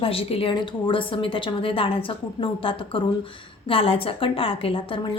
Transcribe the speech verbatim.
भाजी केली आणि थोडंसं मी त्याच्यामध्ये दाण्याचा कूट नव्हता तर करून घालायचा कंटाळा केला, तर म्हणलं